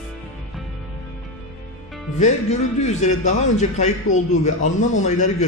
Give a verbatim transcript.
Ve görüldüğü üzere daha önce kayıtlı olduğu ve alınan onayları göre